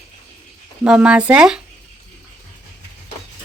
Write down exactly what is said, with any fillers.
Mamase?